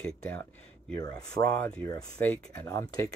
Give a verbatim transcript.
kicked out. You're a fraud, you're a fake, and I'm taking